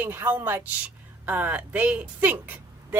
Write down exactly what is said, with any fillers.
how much uh, they think